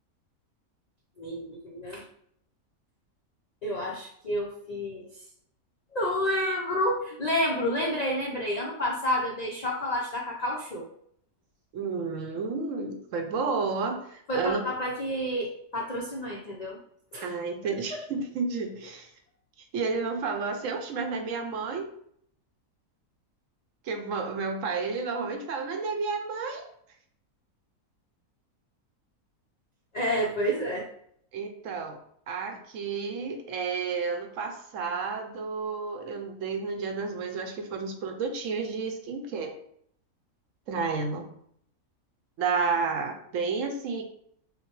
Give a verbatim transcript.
Menina, eu acho que eu fiz. Não lembro. Lembro, lembrei, lembrei. Ano passado eu dei chocolate da Cacau Show. Hum, foi boa. Foi pra Ano... papai que patrocinou, entendeu? Ah, entendi, entendi. E ele não falou assim, oxe, mas não é minha mãe? Porque o meu pai, ele normalmente fala, mas não é minha mãe. É, pois é. Então, aqui, é, ano passado, eu dei no Dia das Mães, eu acho que foram os produtinhos de skincare pra ela. Da, bem assim,